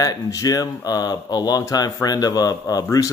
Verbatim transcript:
And Jim, uh, a longtime friend of uh, uh, Bruce's.